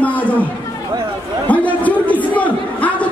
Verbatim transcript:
आज होइन जुन किसिमको आज